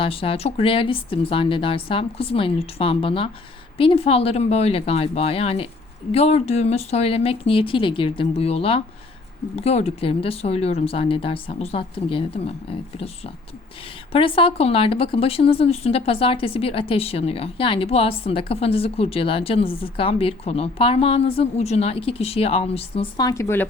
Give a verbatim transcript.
Arkadaşlar çok realistim zannedersem. Kızmayın lütfen bana. Benim fallarım böyle galiba. Yani gördüğümü söylemek niyetiyle girdim bu yola. Gördüklerimi de söylüyorum zannedersem. Uzattım gene değil mi? Evet, biraz uzattım. Parasal konularda bakın, başınızın üstünde pazartesi bir ateş yanıyor. Yani bu aslında kafanızı kurcalayan, canınızı sıkan bir konu. Parmağınızın ucuna iki kişiyi almışsınız. Sanki böyle